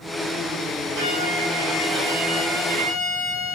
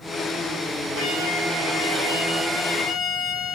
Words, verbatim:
(no speech)